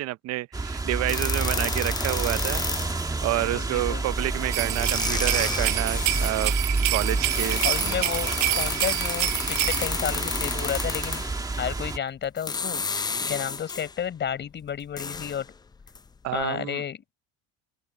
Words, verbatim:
अपने डिवाइसेस में बना के रखा हुआ था और उसको पब्लिक में करना, कंप्यूटर हैक करना कॉलेज के। और उसमें वो कौन था जो पिछले कई सालों से फेस हो रहा था लेकिन हर कोई जानता था उसको, क्या नाम था उस कैरेक्टर का? दाढ़ी थी बड़ी बड़ी सी और um, अरे